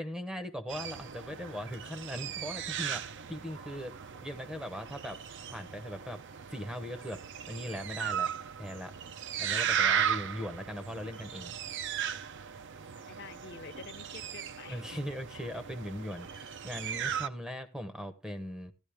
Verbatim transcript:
เป็นง่ายๆดีกว่าเพราะว่าเราอาจจะไม่ได้บอกถึงขั้นนั้นเพราะว่าจริงๆอ่ะจริงๆคือเกมนั้นก็แบบว่าถ้าแบบผ่านไปแบบแบบสี่ห้าวิก็คืออันนี้แล้วไม่ได้แล้วแพ้แล้วอันนี้เราแต่ว่าเราหยวนแล้วกันนะเพราะเราเล่นกันเองไม่ได้ดีเลยจะได้ไม่เครียดเกินไปโอเคโอเคเอาเป็นหยวนหยวนงั้นคำแรกผมเอาเป็น